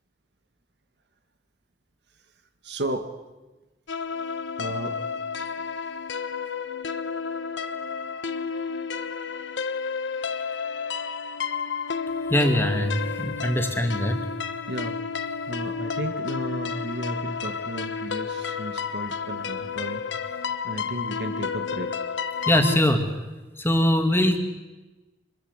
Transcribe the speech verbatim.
So, uh, Yeah, yeah, I understand that. yeah, uh, I think uh, we have been talking on tedious since quite a long time, and I think we can take a break. Yeah, sure. So we'll